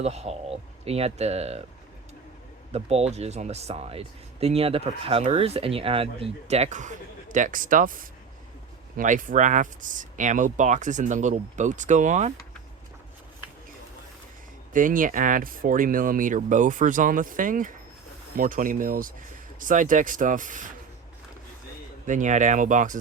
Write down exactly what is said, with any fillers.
the hull. Then you add the the bulges on the side. Then you add the propellers, and you add the deck deck stuff, life rafts, ammo boxes, and the little boats go on. Then you add forty millimeter Bofors on the thing, more twenty mils, side deck stuff. Then you add ammo boxes.